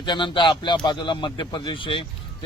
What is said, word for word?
त्याच्यानंतर आपल्या बाजूला मध्य प्रदेश आहे.